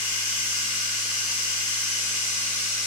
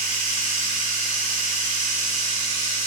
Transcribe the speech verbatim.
(no speech)